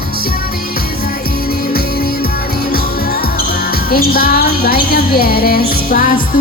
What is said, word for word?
Inbound by Cavieres, pass to